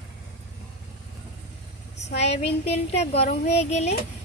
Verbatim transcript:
soybean তেলটা গরম হয়ে গেলে